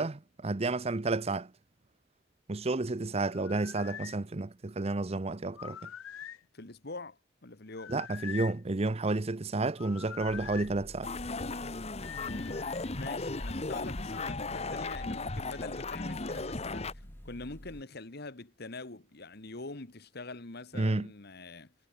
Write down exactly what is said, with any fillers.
هديها مثلا ثلاث ساعات والشغل ست ساعات، لو ده هيساعدك مثلا في انك تخليني انظم وقتي اكتر وكده. في الاسبوع ولا في اليوم؟ لا في اليوم، اليوم حوالي ست ساعات والمذاكرة برضو حوالي ثلاث ساعات. ماشي. كنا ممكن نخليها بالتناوب، يعني يوم تشتغل مثلا امم